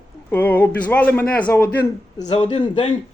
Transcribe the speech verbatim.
обізвали мене за один, за один день